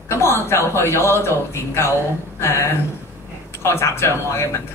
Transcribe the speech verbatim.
咁我就去咗嗰度研究誒、呃、學習障礙嘅問題。